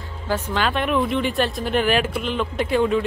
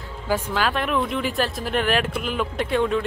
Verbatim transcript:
बस माँ तक उड़ी उड़ी चलते रेड कलर लोक टे उड़ी उड़ी